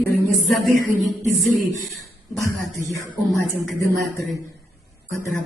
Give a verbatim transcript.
задихані і злі, багато їх у матінки Деметри, котра